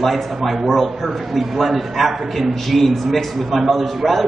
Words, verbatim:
Lights of my world, perfectly blended African genes mixed with my mother's rather